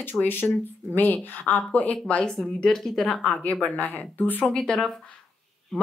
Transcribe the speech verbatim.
situation में आपको एक वाइस लीडर की तरह आगे बढ़ना है, दूसरों की तरफ